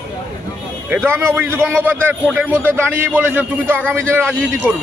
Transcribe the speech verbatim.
এটা আমি অভিজিৎ গঙ্গোপাধ্যায় কোর্টের মধ্যে দাঁড়িয়ে বলেছিলাম, তুমি তো আগামী দিনে রাজনীতি করবে।